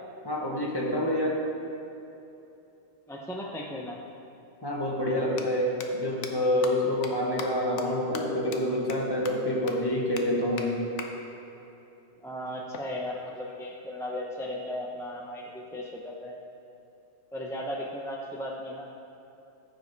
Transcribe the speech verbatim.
हाँ पबजी खेलता हूँ यार। अच्छा लगता है खेलना? हाँ बहुत बढ़िया लगता है। जब दूसरों को मारने का सोचा आता है तो फिर पबजी खेल लेता हूँ। अच्छा है यार, मतलब गेम खेलना भी अच्छा रहता है, अपना माइंड भी फ्रेश हो जाता है, पर ज़्यादा भी खेलना अच्छी बात नहीं है ना।